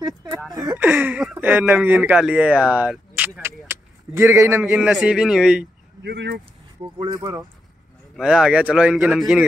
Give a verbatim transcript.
ये नमकीन खा लिया यार, गिर गई नमकीन, नसीब ही नहीं हुई। ये तो यूं कोकोड़े पर मजा आ गया। चलो इनकी नमकीन